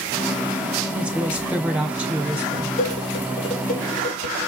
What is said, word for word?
It's almost quivered off too.